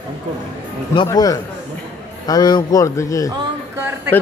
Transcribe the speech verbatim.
Un corte. No puede. A ver, un corte, ¿qué? Un corte.